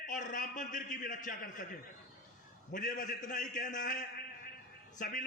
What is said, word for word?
और राम मंदिर की भी रक्षा कर सके। मुझे बस इतना ही कहना है, सभी